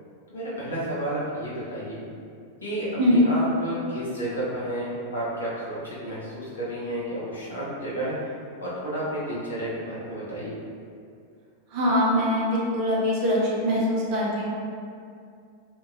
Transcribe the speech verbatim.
तो मेरा पहला सवाल आप ये बताइए कि हुँ, अभी हुँ। आप किस जगह पर हैं? आप क्या सुरक्षित महसूस कर रही हैं? क्या वो शांत जगह है? और थोड़ा अपनी दिनचर्या के बारे में बताइए। हाँ, मैं बिल्कुल अभी सुरक्षित महसूस कर रही हूँ।